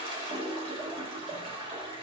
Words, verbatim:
(no speech)